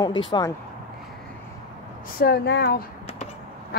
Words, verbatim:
won't be fun. So now